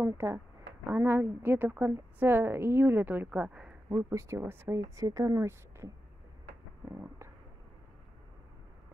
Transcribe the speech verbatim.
Она где-то в конце июля только выпустила свои цветоносики. Вот.